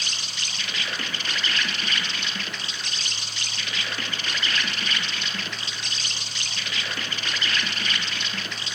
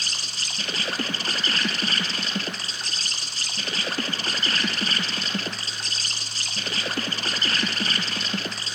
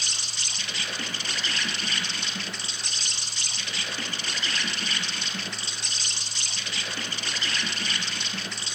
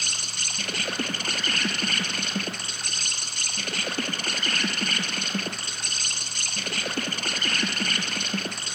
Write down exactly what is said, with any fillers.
(no speech)